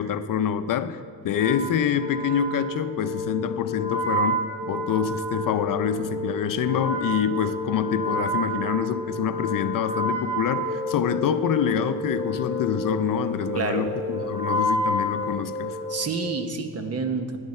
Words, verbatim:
votar fueron a votar. De ese pequeño cacho, pues sesenta por ciento fueron votos este, favorables hacia Claudia Sheinbaum, y pues como te podrás imaginar, ¿no? Es una presidenta bastante popular, sobre todo por el legado que dejó su antecesor, ¿no? Andrés Manuel López Obrador. No sé si también lo conozcas. Sí, sí, también